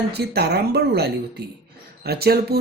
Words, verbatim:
तारांबळ उडाली होती. अचलपूर